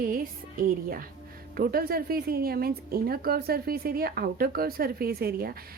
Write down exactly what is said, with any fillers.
surface area. Total surface area means inner curved surface area, outer curved surface area,